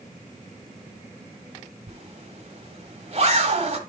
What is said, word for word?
(no speech)